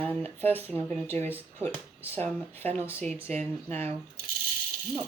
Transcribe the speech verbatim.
And first thing I'm going to do is put some fennel seeds in. Now, I'm not